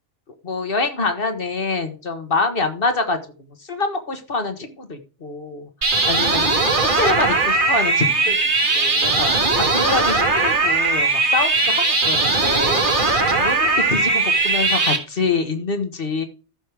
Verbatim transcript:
뭐 여행 가면은 좀 마음이 안 맞아 가지고 뭐 술만 먹고 싶어 하는 친구도 있고 아니면은 뭐 호텔에만 있고 싶어 하는 친구들도 있고 그래서 가끔가다 힘들고 막 싸우기도 하고 그러는데 왜 그렇게 뒤지고 볶으면서 같이 있는지